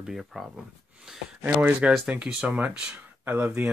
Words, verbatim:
be a problem. Anyways, guys, thank you so much. I love the